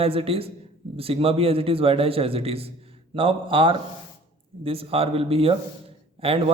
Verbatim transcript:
as it is, sigma b as it is, y dash as it is. Now r, this r will be here, and